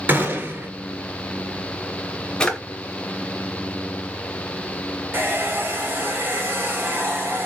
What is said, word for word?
(no speech)